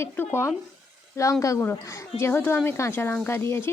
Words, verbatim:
একটু কম লঙ্কা গুঁড়ো, যেহেতু আমি কাঁচা লঙ্কা দিয়েছি